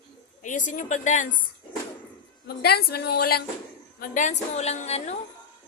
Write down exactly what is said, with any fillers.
Ayusin yung pag-dance. Mag-dance man mo walang, mag-dance mo walang ano,